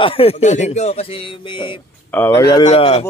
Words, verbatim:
Magaling ko kasi may... Oh, magaling na.